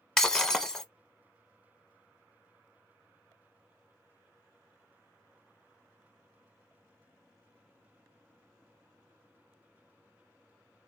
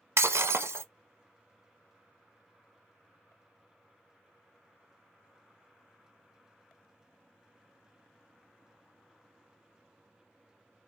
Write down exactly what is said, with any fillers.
(no speech)